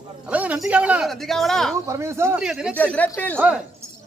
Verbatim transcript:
அல்லது நந்தி காவலா நந்தி காவலா பரமேஸ்வரன் இன்றைய தினத்தில்